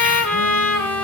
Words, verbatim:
(no speech)